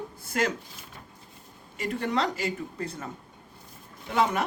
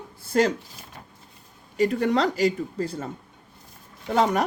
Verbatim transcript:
Same এইটুকের মান এইটুক পেয়েছিলাম, পেলাম না?